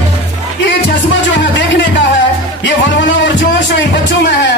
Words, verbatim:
ये जज्बा जो है देखने का है, ये वलवला और जोश इन बच्चों में है।